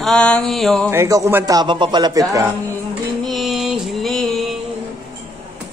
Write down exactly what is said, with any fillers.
ang iyong... Ay, ikaw kumanta, pampapalapit ka.